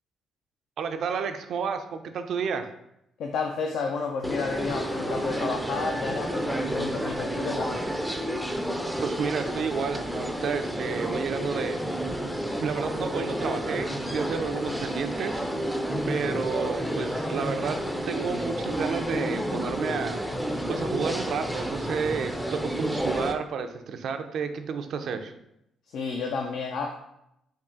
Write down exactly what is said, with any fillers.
Hola, ¿qué tal, Alex? ¿Cómo vas? ¿Cómo- ¿Qué tal tu día? ¿Qué tal, César? Bueno, pues mira, he venido hace un rato de trabajar y ahora justamente vengo de comer. ¿Tú qué tal? Pues mira, estoy igual. Ahorita este, voy llegando de... La verdad, no, hoy no trabajé, fui a hacer unos pendientes, pero pues la verdad tengo muchas ganas de ponerme a, pues, a jugar un rato. No sé, ¿tú te acostumbras a jugar para desestresarte? ¿Qué te gusta hacer? Sí, yo también. Ah,